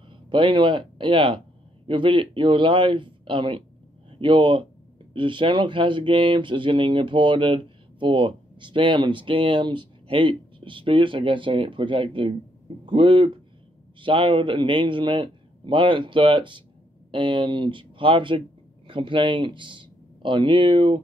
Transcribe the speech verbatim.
But anyway, yeah, your video, your live, I mean, your the channel Kaiser Games is getting reported for spam and scams, hate speech against a protected group, child endangerment, violent threats, and privacy complaints on you.